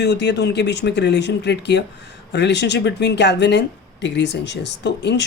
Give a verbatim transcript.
होती है तो उनके बीच में एक रिलेशन क्रिएट किया, relationship between kelvin and degree Celsius. तो इन